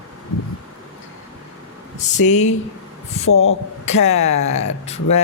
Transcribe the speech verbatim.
C for cat.